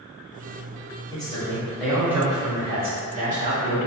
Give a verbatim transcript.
Instantly, they all jumped from their pets, dashed outfield